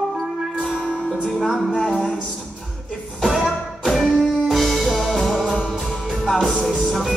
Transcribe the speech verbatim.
Did I mess? If we're bigger, I'll say something.